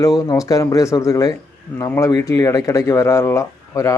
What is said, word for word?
hello നമസ്കാരം പ്രിയ സുഹൃത്തുക്കളെ, നമ്മളെ വീട്ടിൽ ഇടയ്ക്കിടയ്ക്ക് വരാറുള്ള ഒരാൾ